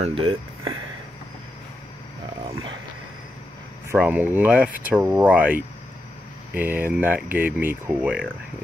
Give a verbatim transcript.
it um, from left to right, and that gave me cool air.